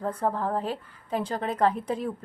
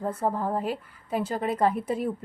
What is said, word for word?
महत्त्वाचा भाग आहे. त्यांच्याकडे काहीतरी